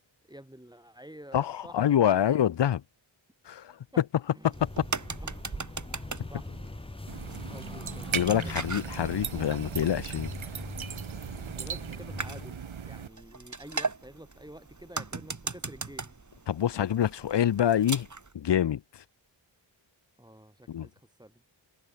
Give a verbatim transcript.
يا ابن اللعيبة صح، صح. ايوه ايوه الذهب. صح. مظبوط خلي مظبوط. بالك حريف حريف، ما ما تقلقش يعني. يا باشا كده تعادل، يعني اي وقت هيخلص في اي وقت كده هتلاقي نفسك خسر الجيم. طب بص هجيب لك سؤال بقى ايه جامد. اه شكلك عايز تخسرني.